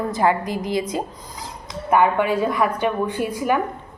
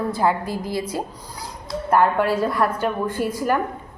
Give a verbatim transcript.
ঝাড় দিয়ে দিয়েছি। তারপরে যে ভাতটা বসিয়েছিলাম